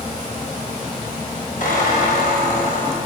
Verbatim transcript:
(no speech)